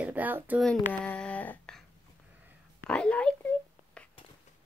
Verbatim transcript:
about doing that. I like it.